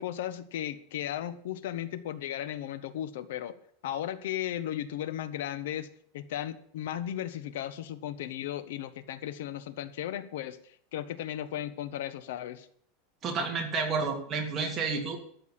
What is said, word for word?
cosas que quedaron justamente por llegar en el momento justo, pero ahora que los youtubers más grandes están más diversificados en su contenido y los que están creciendo no son tan chéveres, pues creo que también nos pueden encontrar eso, ¿sabes? Totalmente de acuerdo. La influencia de YouTube